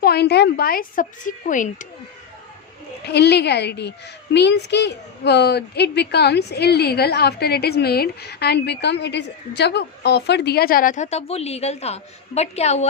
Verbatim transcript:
point है bye subsequent illegality, means कि it becomes illegal after it is made and become it is, जब offer दिया जा रहा था तब वो लीगल था, बट क्या हुआ